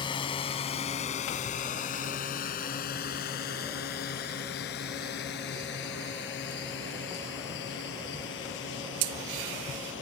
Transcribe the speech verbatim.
(no speech)